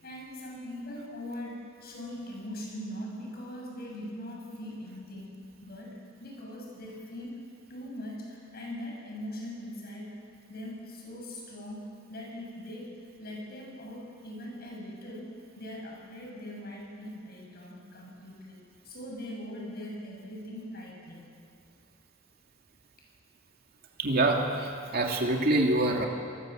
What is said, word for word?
And some people who are showing emotion not because they did not feel anything, but because they feel too much, and that emotion inside them so strong that if they let them out even a little, they are afraid they might be break down completely. So they hold their everything tightly. Yeah, absolutely. You are right.